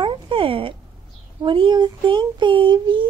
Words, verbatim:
Carpet. What do you think, baby?